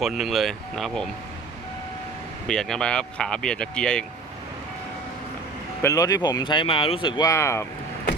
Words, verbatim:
คนหนึ่งเลยนะครับผมเบียดกันไปครับขาเบียดจากเกียร์อีกเป็นรถที่ผมใช้มารู้สึกว่า